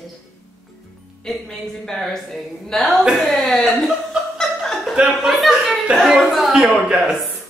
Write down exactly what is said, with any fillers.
It means embarrassing. Nelson! that was, that was your guess.